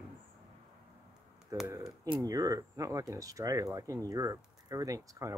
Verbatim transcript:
the in Europe, not like in Australia, like in Europe, everything's kind of